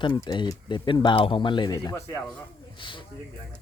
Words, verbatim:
ท่านได้ได้เป็นบ่าวของมันเลยเลยนะ